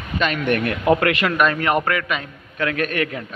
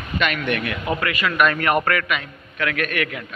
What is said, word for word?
Time देंगे, operation time या operate time करेंगे एक घंटा।